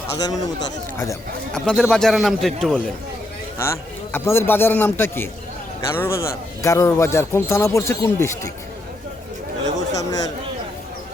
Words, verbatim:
হাজার মনের মতো আছে। আচ্ছা, আপনাদের বাজারের নামটা একটু বলেন। হ্যাঁ, আপনাদের বাজারের নামটা কি? গারোর বাজার। গারোর বাজার কোন থানা পড়ছে, কোন ডিস্ট্রিক্ট? আপনার